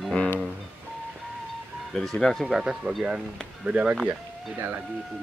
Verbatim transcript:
Hmm. Dari sini langsung ke atas bagian beda lagi ya? Beda lagi.